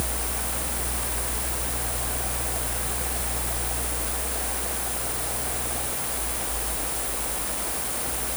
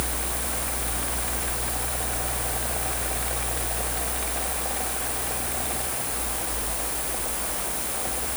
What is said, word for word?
(no speech)